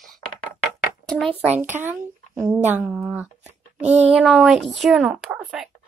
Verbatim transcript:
Did my friend come? No. You know what? You're not perfect.